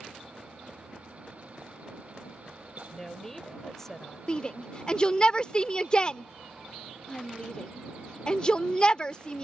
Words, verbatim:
No need, said I. Leaving, and you'll never see me again. I'm leaving, and you'll never see me